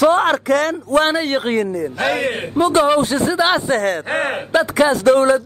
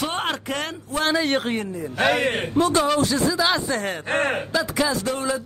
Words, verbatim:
soo arkeen waana yaqiineen muga hawsha sidaas ahayd dadkaas dawlad